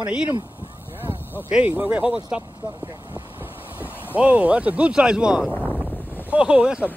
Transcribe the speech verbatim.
Want to eat them? Yeah. Okay, wait, wait, hold on, stop, stop. Okay. Oh, that's a good size one. Oh, that's a